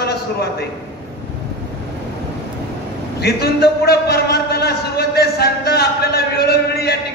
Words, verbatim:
सुरुवात आहे. तिथून तर पुढे परमार्थाला सुरुवात आहे. संत आपल्याला वेळोवेळी या